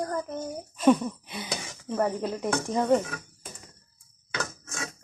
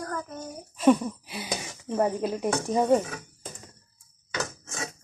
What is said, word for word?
ভাজি করলে টেস্টি হবে।